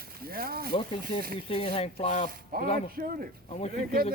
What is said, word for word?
Yeah. Look and see if you see anything fly up. Oh, I'd shoot it. I want you to